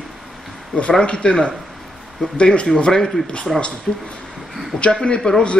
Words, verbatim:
в рамките на дейности във времето и пространството. Очакваният период за